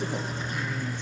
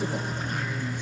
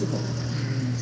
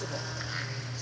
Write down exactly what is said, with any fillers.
(no speech)